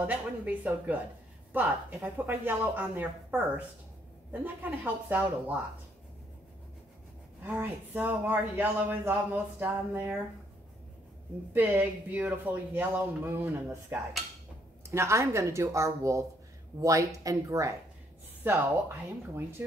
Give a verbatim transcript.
Well, that wouldn't be so good. But if I put my yellow on there first, then that kind of helps out a lot. All right, so our yellow is almost on there. Big, beautiful yellow moon in the sky. Now I'm going to do our wolf white and gray. So I am going to